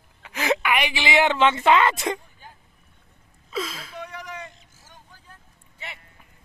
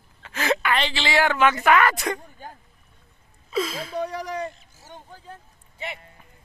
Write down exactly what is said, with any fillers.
Aing liar bangsat.